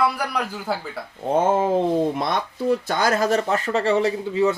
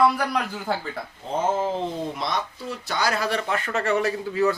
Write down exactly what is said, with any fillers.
রমজান মাস জুড়ে থাকবে এটা। ও মাত্র চার হাজার পাঁচশো টাকা হলে কিন্তু ভিউয়ার্স